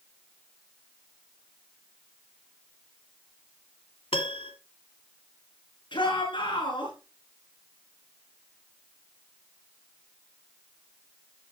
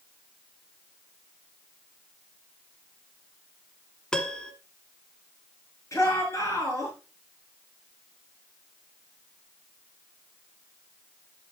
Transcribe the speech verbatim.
Come on!